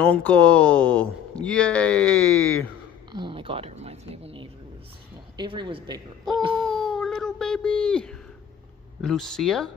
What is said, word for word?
Uncle, yay! Oh my God, it reminds me when Avery was, well, Avery was bigger. But... Oh, little baby. Lucia?